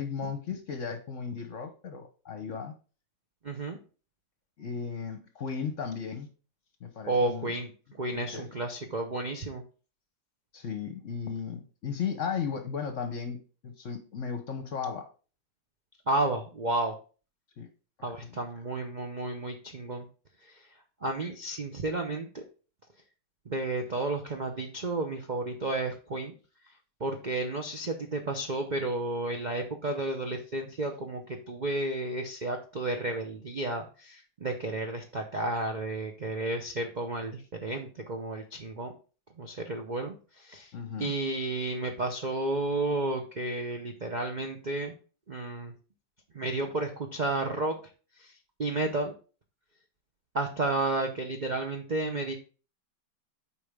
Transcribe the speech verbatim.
Monkeys, que ya es como indie rock, pero ahí va. Uh-huh. Eh, Queen también, me parece. Oh, muy, Queen. Queen es un clásico, es buenísimo. Sí, y, y sí, ah, y bueno, también soy, me gusta mucho ABBA. ABBA, wow. Sí. ABBA está muy, muy, muy, muy chingón. A mí, sinceramente, de todos los que me has dicho, mi favorito es Queen. Porque no sé si a ti te pasó, pero en la época de adolescencia como que tuve ese acto de rebeldía, de querer destacar, de querer ser como el diferente, como el chingón, como ser el bueno. Uh-huh. Y me pasó que literalmente mmm, me dio por escuchar rock y metal hasta que literalmente me di